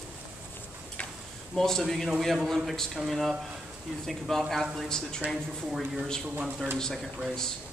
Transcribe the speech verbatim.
Most of you, you know, we have Olympics coming up. You think about athletes that train for four years for one thirty-second race.